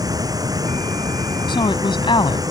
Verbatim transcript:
So it was Alec.